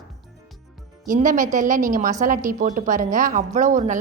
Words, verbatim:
இந்த மெத்தடில் நீங்கள் மசாலா டீ போட்டு பாருங்கள், அவ்வளோ ஒரு நல்ல